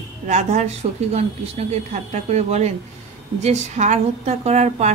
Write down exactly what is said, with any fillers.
রাধার সখীগণ কৃষ্ণকে ঠাট্টা করে বলেন যে ষাঁড় হত্যা করার